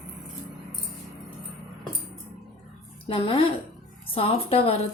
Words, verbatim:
நம்ம சாஃப்டாக வர